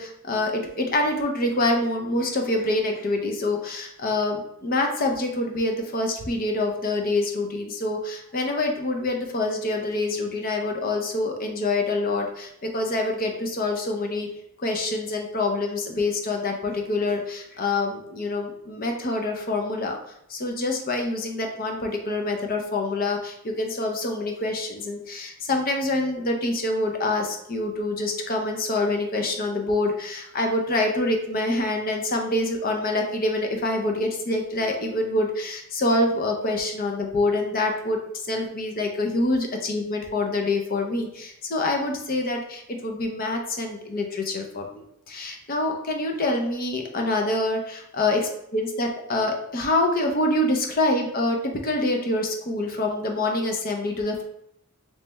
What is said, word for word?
uh, it, it and it would require more, most of your brain activity. So uh, math subject would be at the first period of the day's routine. So whenever it would be at the first day of the day's routine, I would also enjoy it a lot, because I would get to solve so many questions and problems based on that particular um, you know method or formula. So just by using that one particular method or formula, you can solve so many questions. And sometimes when the teacher would ask you to just come and solve any question on the board, I would try to raise my hand. And some days on my lucky day, when if I would get selected, I even would solve a question on the board, and that would self be like a huge achievement for the day for me. So I would say that it would be maths and literature for me. Now, can you tell me another uh, experience that uh, how ca- would you describe a typical day at your school, from the morning assembly to the